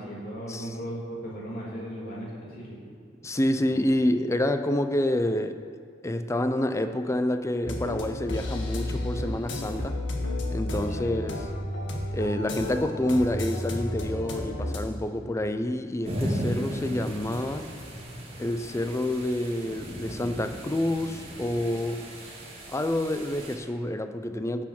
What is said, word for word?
Sí, sí, y era como que estaba en una época en la que en Paraguay se viaja mucho por Semana Santa, entonces eh, la gente acostumbra a irse al interior y pasar un poco por ahí, y este cerro se llamaba el Cerro de, de Santa Cruz o algo de, de Jesús, era porque tenía